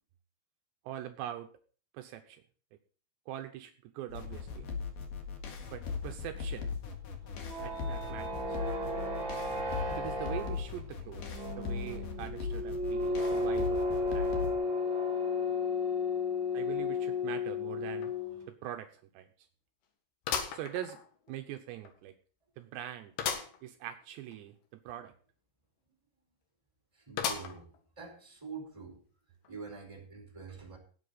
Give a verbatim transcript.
all about perception. Like quality should be good, obviously, but perception that, that matters. Because the way we shoot the clothes, the way Alistair and Pete provide that, I believe it should matter more than the product sometimes. So it does make you think like the brand is actually the product. That's so true. Even I get influenced by